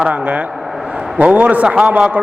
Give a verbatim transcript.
ஒவ்வொரு சஹாபாக்களும்